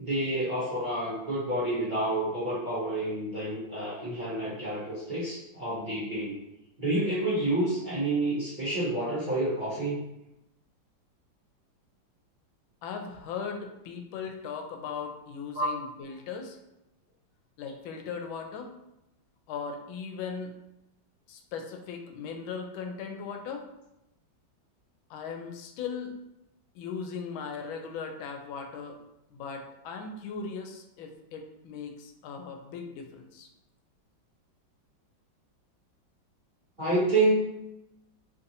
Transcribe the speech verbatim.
They offer a good body without overpowering the uh, inherent characteristics of the bean. Do you ever use any special water for your coffee? I've heard people talk about using filters like filtered water or even specific mineral content water. I am still using my regular tap water, but I'm curious if it makes a big difference. I think